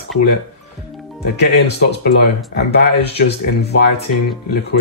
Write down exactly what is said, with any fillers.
call it. The get in stops below, and that is just inviting liquidity.